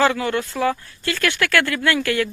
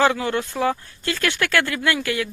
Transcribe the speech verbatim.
гарно росла. Тільки ж таке дрібненьке, як